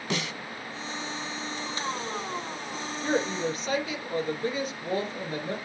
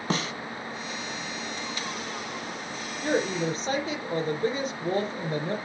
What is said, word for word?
You're either psychic or the biggest wolf in the Nook